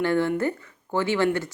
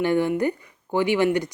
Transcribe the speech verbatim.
அது வந்து கொதி வந்துருச்சு.